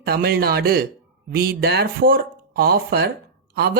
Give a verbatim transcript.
Tamil Nadu. We therefore offer our